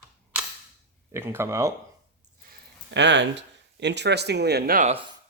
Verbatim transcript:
it can come out. And interestingly enough,